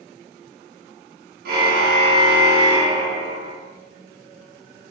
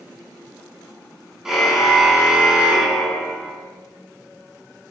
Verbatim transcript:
(no speech)